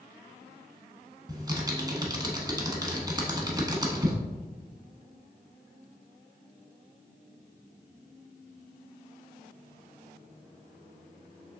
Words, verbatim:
(no speech)